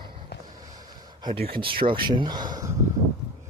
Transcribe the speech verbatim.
I do construction.